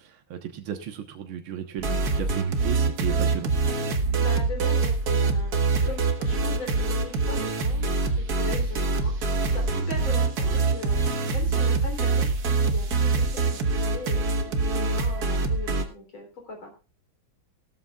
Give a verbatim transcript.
euh, tes petites astuces autour du, du rituel du café et du thé, c'était passionnant. Bah, de même, euh, comme je pense d'être ça super bien, même si on n'est pas une donc euh, pourquoi pas.